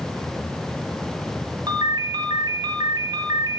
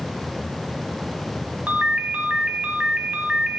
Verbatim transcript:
(no speech)